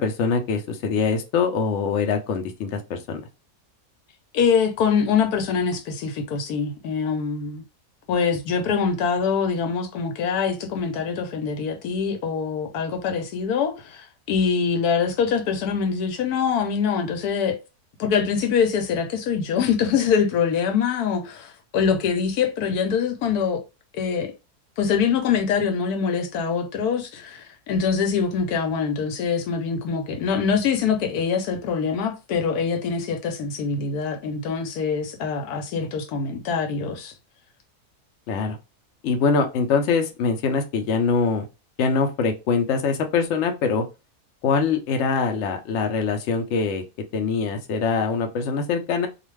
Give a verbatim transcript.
persona que sucedía esto o era con distintas personas? Eh, con una persona en específico, sí. Em, pues yo he preguntado, digamos, como que, ah, este comentario te ofendería a ti o algo parecido. Y la verdad es que otras personas me han dicho, no, a mí no. Entonces, porque al principio decía, ¿será que soy yo entonces el problema o, o lo que dije? Pero ya entonces cuando, eh, pues el mismo comentario no le molesta a otros, entonces digo como que, ah, bueno, entonces más bien como que, no, no estoy diciendo que ella es el problema, pero ella tiene cierta sensibilidad entonces a, a ciertos comentarios. Claro. Y bueno, entonces mencionas que ya no ya no frecuentas a esa persona, pero ¿cuál era la la relación que que tenías? ¿Era una persona cercana